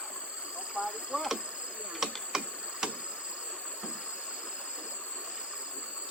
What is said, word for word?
เอาปลาดีกว่า